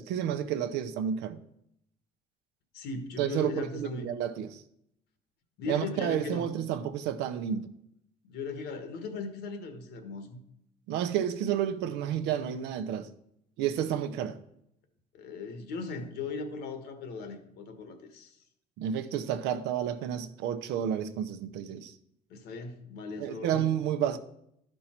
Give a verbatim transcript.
Es que se me hace que el Latias está muy caro. Sí, yo Entonces creo solo que por ya eso está seguiría el muy... Latias. Y Dígame además que a usted que ese no. Moltres tampoco está tan lindo. Yo creo que Gabriel- ¿No te parece que está lindo? Es hermoso. No, es que, es que solo el personaje y ya no hay nada detrás. Y esta está muy cara. Eh, yo no sé, yo iré por la otra, pero dale, vota por la Tess. En efecto, esta carta vale apenas ocho dólares con sesenta y seis. Está bien, vale Es que era solo. muy básico.